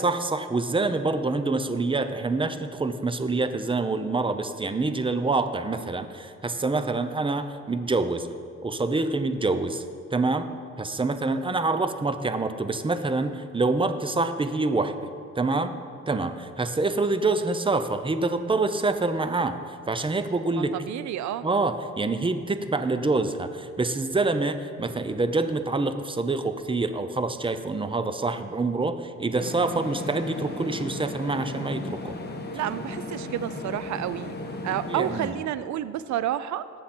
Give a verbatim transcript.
صح صح، والزلمة برضه عنده مسؤوليات، احنا بدناش ندخل في مسؤوليات الزلمة والمرأة بس، يعني نيجي للواقع. مثلا هسا مثلا انا متجوز وصديقي متجوز، تمام؟ هسا مثلا انا عرفت مرتي على مرته، بس مثلا لو مرتي صاحبي هي وحدة، تمام؟ تمام. هسا افرضي جوزها سافر، هي بدها تضطر تسافر معاه، فعشان هيك بقول ما لك طبيعي اه اه يعني هي بتتبع لجوزها. بس الزلمه مثلا اذا جد متعلق في صديقه كثير، او خلص شايفه انه هذا صاحب عمره، اذا سافر مستعد يترك كل شيء ويسافر معه عشان ما يتركه. لا ما بحسش كده الصراحة قوي، او أو يعني خلينا نقول بصراحة